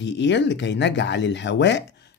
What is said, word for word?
the air لكي نجعل الهواء